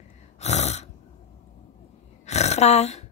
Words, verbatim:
Ra.